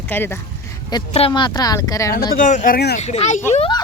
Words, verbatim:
ആൾക്കാരിതാ എത്രമാത്രം ആൾക്കാരാണ്. അയ്യോ